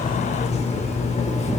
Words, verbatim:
(no speech)